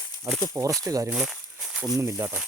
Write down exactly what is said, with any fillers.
അടുത്ത് ഫോറസ്റ്റ് കാര്യങ്ങൾ ഒന്നുമില്ല കേട്ടോ.